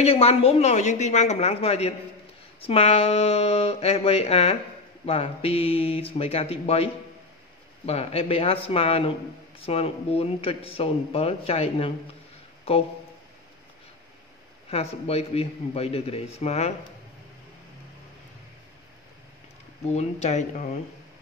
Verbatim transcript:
យើងបានមុំនោះយើងទីបានកម្លាំងស្មើទៀតស្មើ F B A បាទពីសមីការទី3បាទ F B A ស្មើនឹងស្មើនឹង bốn chấm không bảy ចែកនឹងកូស hai mươi ba phẩy tám ដឺក្រេស្មើ bốn ចែកឲ្យ